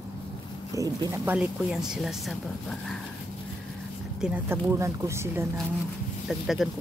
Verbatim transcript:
Okay, binabalik ko yan sila sa baba. At tinatabunan ko sila ng, dagdagan ko